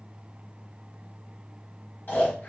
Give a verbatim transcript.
(no speech)